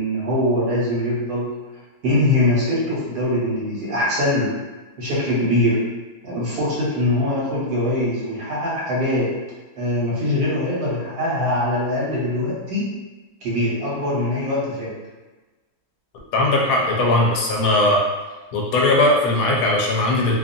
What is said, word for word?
هو لازم يفضل ينهي مسيرته في الدوري الإنجليزي، أحسن له بشكل كبير فرصة إن هو ياخد جوايز ويحقق حاجات آه، مفيش غيره هيقدر يحققها على الأقل دلوقتي، كبير أكبر من أي وقت فات. انت عندك حق طبعا، بس انا مضطر بقى اقفل معاك علشان عندي